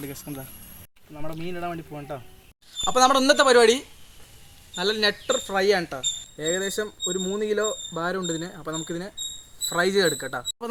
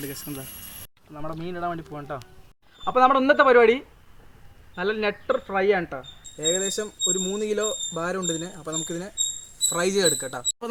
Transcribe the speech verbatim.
നമ്മുടെ മീൻ ഇടാൻ വേണ്ടി പോകാം കേട്ടോ. അപ്പോൾ നമ്മുടെ ഇന്നത്തെ പരിപാടി നല്ല നെട്ടർ ഫ്രൈ ആണ് കേട്ടോ. ഏകദേശം ഒരു മൂന്ന് കിലോ ഭാരമുണ്ട് ഇതിന്. അപ്പോൾ നമുക്കിതിനെ ഫ്രൈ ചെയ്തെടുക്കാം കേട്ടോ.